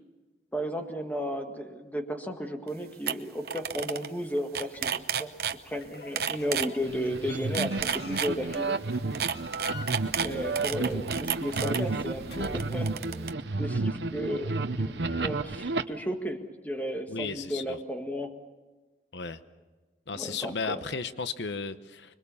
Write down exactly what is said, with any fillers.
Par exemple, il y en a des, des personnes que je connais qui opèrent pendant douze heures d'affilée, tu vois. Ils se prennent une, une heure ou deux de déjeuner, après c'est douze heures d'affilée. Et pour euh, tout ce qui est salaire, c'est un peu des chiffres que vont te choquer. Je dirais cent Oui, mille c'est sûr. dollars par mois. Ouais. Non, c'est Ouais, sûr. par, Ben par- après, je pense que